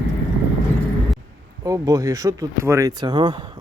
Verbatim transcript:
О боги, що тут твориться, га?